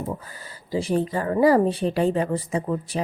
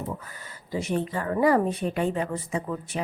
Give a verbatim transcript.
তো সেই কারণে আমি সেটাই ব্যবস্থা করছি।